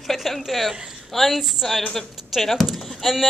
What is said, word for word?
Put them to one side of the potato, and then